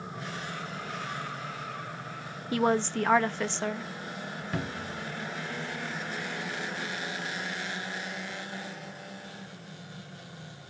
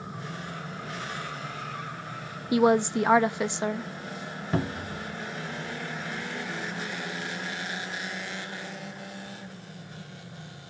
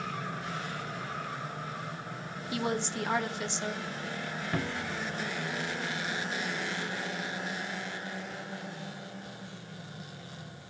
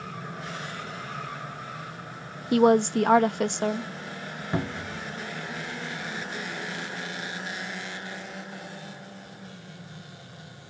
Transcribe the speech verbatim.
He was the artificer.